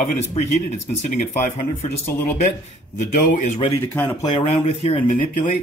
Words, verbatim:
Oven is preheated. It's been sitting at five hundred for just a little bit. The dough is ready to kind of play around with here and manipulate.